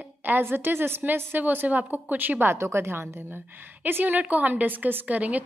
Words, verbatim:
As it is इसमें से वो सिर्फ आपको कुछ ही बातों का ध्यान देना है। इस यूनिट को हम डिस्कस करेंगे